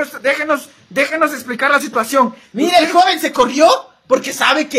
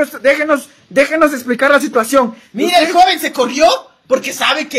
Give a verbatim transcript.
Déjenos, déjenos explicar la situación. Mira, el joven se corrió porque sabe que